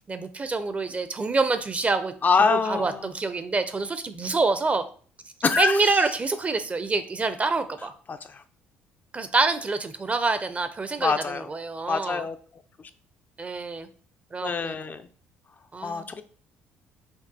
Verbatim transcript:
네 무표정으로 이제 정면만 주시하고 뒤로 바로 아유. 왔던 기억이 있는데 저는 솔직히 무서워서 백미러를 계속하게 됐어요. 이게 이 사람이 따라올까 봐. 맞아요. 그래서 '다른 길로 지금 돌아가야 되나.' 별 생각이 나는 맞아요. 거예요. 맞아요. 예. 그래 갖고 네. 아 아 저 백